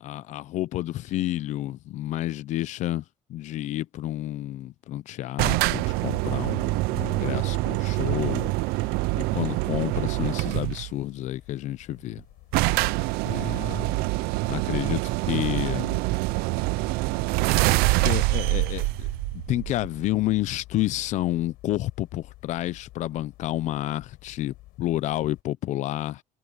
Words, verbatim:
a, a roupa do filho, mas deixa de ir para um, para um teatro, de comprar um ingresso para um show. Quando compra, são esses absurdos aí que a gente vê. Acredito que é, é, é, tem que haver uma instituição, um corpo por trás para bancar uma arte plural e popular,